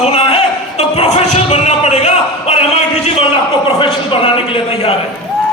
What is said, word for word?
होना है तो प्रोफेशनल बनना पड़ेगा और M I T G world आपको प्रोफेशनल बनाने के लिए तैयार है।